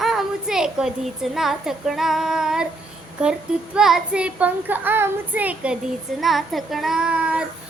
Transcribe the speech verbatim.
आमचे कधीच ना थकणार, कर्तृत्वाचे पंख आमचे कधीच ना थकणार.